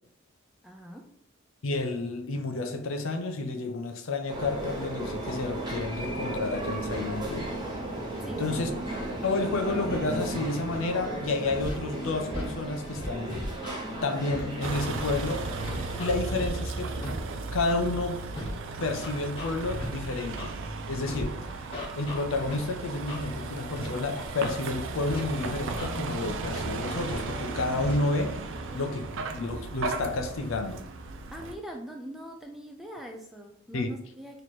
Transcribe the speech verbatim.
Ajá. Y él y murió hace tres años y le llegó una extraña carta donde dice que se quieren reencontrar allá en Silent Hill. Sí. Entonces, todo el juego lo juegas así de esa manera y ahí hay otros dos personas que están también en ese pueblo. Y la diferencia es que cada uno percibe el pueblo diferente. Es decir, el protagonista, que es el que lo controla, percibe el pueblo muy diferente a como lo perciben nosotros, porque cada uno ve lo que lo, lo está castigando. Ah, mira, no, no tenía idea de eso. No, no Sí. sabía que